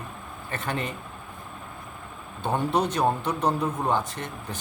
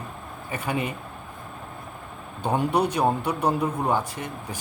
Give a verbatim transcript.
এখানে দ্বন্দ্ব যে অন্তর্দ্বন্দ্বগুলো আছে